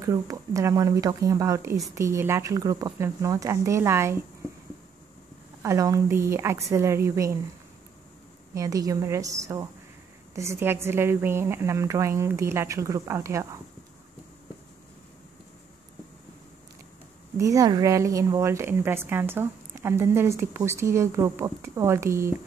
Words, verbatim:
group that I'm going to be talking about is the lateral group of lymph nodes, and they lie along the axillary vein near the humerus. So this is the axillary vein, and I'm drawing the lateral group out here. These are rarely involved in breast cancer. And then there is the posterior group of the, or the